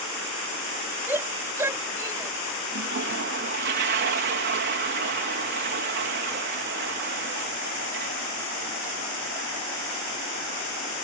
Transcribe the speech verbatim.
(no speech)